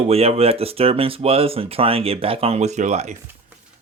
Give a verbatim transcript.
whatever that disturbance was and try and get back on with your life.